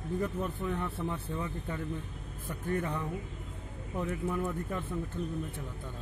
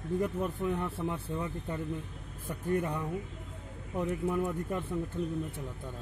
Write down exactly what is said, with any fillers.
विगत वर्षों यहाँ समाज सेवा के कार्य में सक्रिय रहा हूँ और एक मानवाधिकार संगठन भी मैं चलाता रहा।